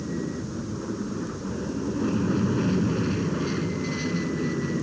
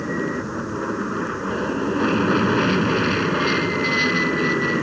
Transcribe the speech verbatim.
(no speech)